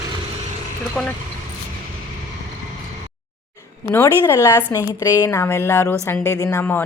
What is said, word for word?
ಹಿಡ್ಕೊಂಡು ನೋಡಿದ್ರಲ್ಲ ಸ್ನೇಹಿತರೆ, ನಾವೆಲ್ಲರೂ ಸಂಡೇ ದಿನ